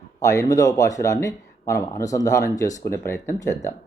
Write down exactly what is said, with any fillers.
ఆ ఎనిమిదవ పాశురాన్ని మనం అనుసంధానం చేసుకునే ప్రయత్నం చేద్దాం.